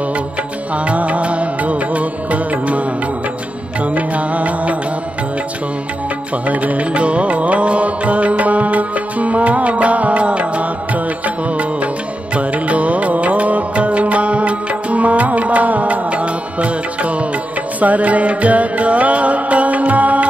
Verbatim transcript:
આ લોકમાં તમે આપ છો, પરલોકમાં મા બાપ છો, પરલોકમાં મા બાપ છો, સર્વે જગતના